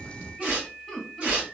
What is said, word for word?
(no speech)